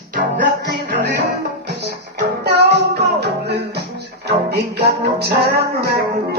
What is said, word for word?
Nothing to lose, no more blues. Ain't got no time to write